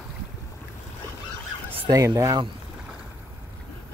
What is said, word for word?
Staying down.